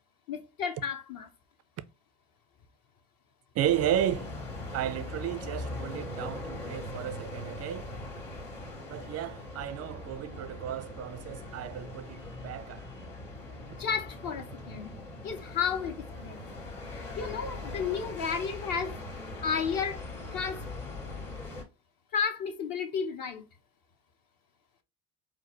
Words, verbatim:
mister Half Mask. Hey, hey, I literally just put it down to breathe for a second, okay? But yeah, I know COVID protocols promises I will put it back up. Just for a second, is how it spreads. You know, the new variant has higher trans- transmissibility, right?